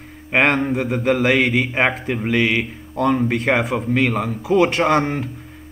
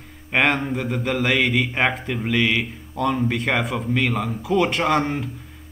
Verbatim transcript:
and the, the lady actively, on behalf of Milan Kučan,